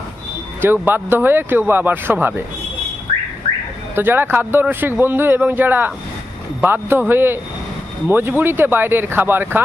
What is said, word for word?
কেউ বাধ্য হয়ে, কেউ বা আবার স্বভাবে। তো যারা খাদ্য রসিক বন্ধু এবং যারা বাধ্য হয়ে মজবুরিতে বাইরের খাবার খান,